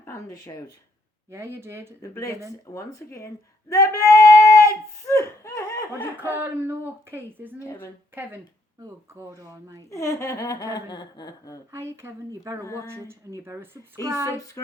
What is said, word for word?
banned a shout. Yeah, you did. The Blitz. Beginning. Once again. The Blitz! What do you call him? No, Keith, isn't it? Kevin. Kevin. Oh, God almighty. Kevin. Hiya, Kevin. You better watch uh, it and you better subscribe. He's subscribed.